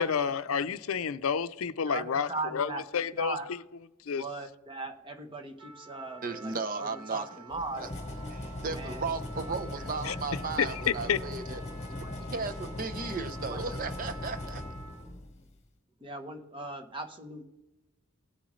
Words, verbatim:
uh, are you saying those people like Ross Perot would say those people just was that everybody keeps uh like, no, I'm not. Definitely Ross Perot was not on my mind when I read it. He has some big ears though. Yeah, one uh absolute